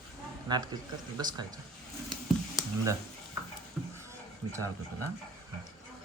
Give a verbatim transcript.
नाटक करते बस खायचं मी चालतो तुला